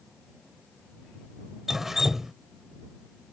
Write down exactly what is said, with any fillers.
(no speech)